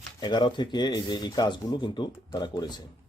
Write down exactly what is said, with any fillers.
এগারো থেকে এই যে এই কাজগুলো কিন্তু তারা করেছে।